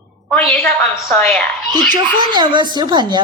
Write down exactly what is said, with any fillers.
我二十五歲啊。結咗婚有個小朋友。